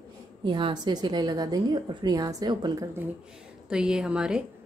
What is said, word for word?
यहाँ से सिलाई लगा देंगे और फिर यहाँ से ओपन कर देंगे। तो ये हमारे